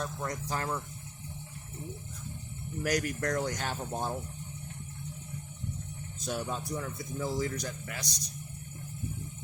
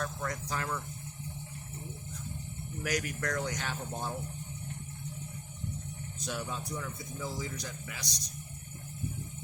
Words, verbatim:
before I hit the timer. Maybe barely half a bottle. So about two hundred fifty milliliters at best.